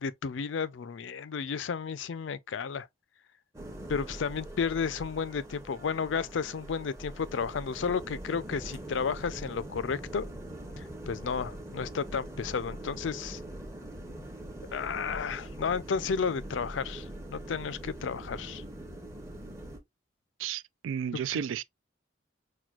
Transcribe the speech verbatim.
de tu vida durmiendo, y eso a mí sí me cala. Pero pues también pierdes un buen de tiempo, bueno, gastas un buen de tiempo trabajando, solo que creo que si trabajas en lo correcto, pues no, no está tan pesado. Entonces, ah, no, entonces sí lo de trabajar, no tener que trabajar. Mm, yo sí elegí,